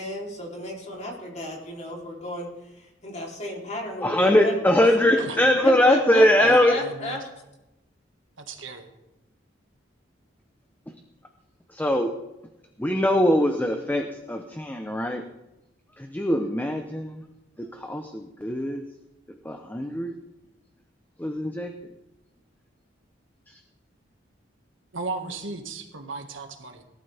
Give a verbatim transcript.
And so the next one after that, you know, if we're going in that same pattern. A hundred, a hundred. That's what I say, Alex. That's scary. So we know what was the effects of ten, right? Could you imagine the cost of goods if a hundred was injected? I want receipts from my tax money.